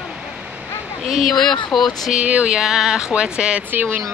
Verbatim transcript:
ايوا يا خوتي ويا خواتاتي وين